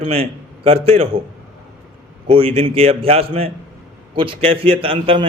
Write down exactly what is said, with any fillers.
में करते रहो। कोई दिन के अभ्यास में कुछ कैफियत अंतर में